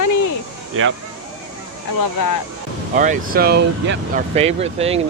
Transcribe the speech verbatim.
Funny. Yep. I love that. All right, so, yep, our favorite thing